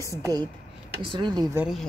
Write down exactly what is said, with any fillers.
This gate is really very heavy.